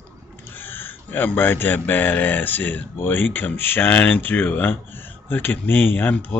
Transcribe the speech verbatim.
How bright that badass is, boy. He comes shining through, huh? Look at me, I'm poised.